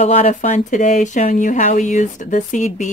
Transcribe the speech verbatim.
A lot of fun today showing you how we used the seed bead